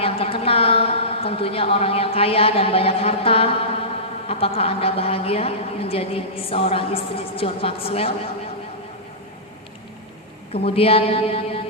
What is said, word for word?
yang terkenal, tentunya orang yang kaya dan banyak harta. Apakah Anda bahagia menjadi seorang istri John Maxwell? Kemudian